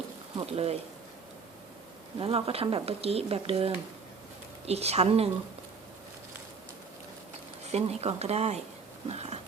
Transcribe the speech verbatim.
หมดเลยแล้วเราก็ทำแบบเมื่อกี้แบบเดิมอีกชั้นหนึ่งเส้นไหนก่อนก็ได้นะคะ